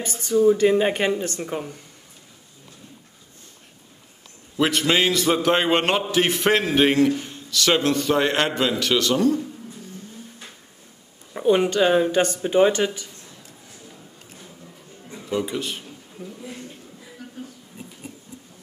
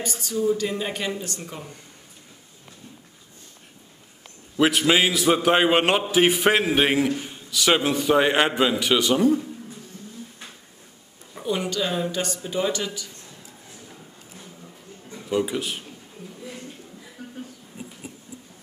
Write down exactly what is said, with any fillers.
selbst zu den Erkenntnissen kommen. Which means that they were not defending Seventh-day Adventism. Und äh, das bedeutet Focus.